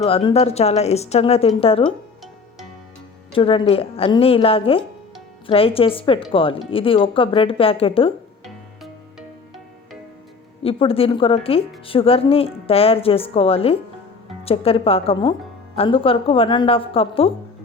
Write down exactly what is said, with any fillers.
అందరూ చాలా ఇష్టంగా తింటారు. చూడండి, అన్నీ ఇలాగే ఫ్రై చేసి పెట్టుకోవాలి. ఇది ఒక్క బ్రెడ్ ప్యాకెట్. ఇప్పుడు దీని కొరకి షుగర్ని తయారు చేసుకోవాలి, చక్కెర పాకము. అందుకొరకు వన్ అండ్ హాఫ్ కప్పు